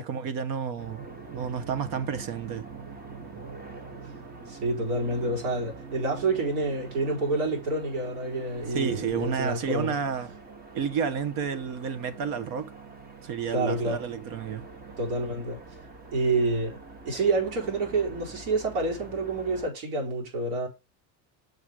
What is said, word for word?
Es como que ya no, no, no está más tan presente. Sí, totalmente. O sea, el dubstep que viene, que viene un poco de la electrónica, ¿verdad? Que, sí, y, sí, una, sería una, el equivalente del, del metal al rock, sería claro, la, claro. la electrónica. Totalmente. Y, y sí, hay muchos géneros que no sé si desaparecen, pero como que se achican mucho, ¿verdad?